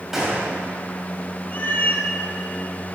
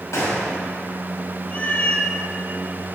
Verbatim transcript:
(no speech)